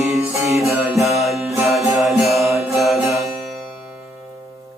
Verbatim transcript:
Si la la la la la la la.